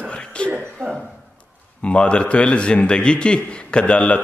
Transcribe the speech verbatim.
मादरतुल जिंदगी की कदालत